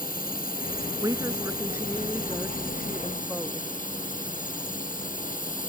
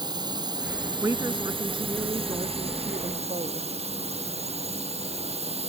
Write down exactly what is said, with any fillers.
Waiters were continually darting to and fro.